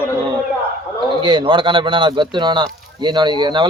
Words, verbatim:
ಹಂಗೆ ನೋಡ್ಕೊಂಡ ಬಿಡೋಣ ಗೊತ್ತು ನೋಡೋಣ ಏನು ಈಗ ನಾವೆಲ್ಲ